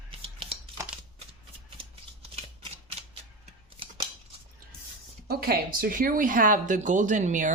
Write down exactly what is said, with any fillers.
Okay, so here we have the golden mirror.